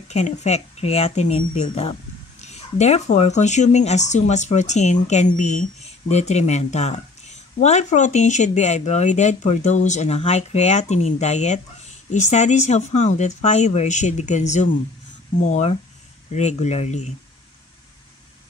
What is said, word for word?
can affect creatinine buildup. Therefore, consuming as too much protein can be detrimental. While protein should be avoided for those on a high creatinine diet, studies have found that fiber should be consumed more regularly.